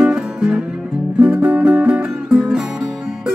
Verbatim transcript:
(no speech)